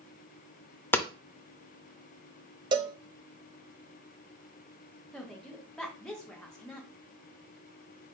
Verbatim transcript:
No, thank you. But this warehouse cannot.